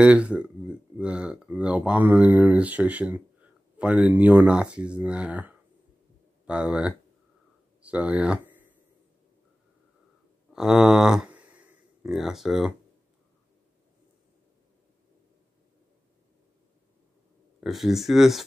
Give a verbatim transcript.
The, the, the Obama administration funded neo-Nazis in there, by the way. So, yeah. Uh, yeah, so. If you see this